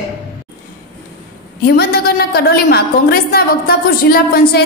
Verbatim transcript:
હિંમતનગરના કડોલીમાં કોંગ્રેસના વક્તાપુર જિલ્લા પંચાયત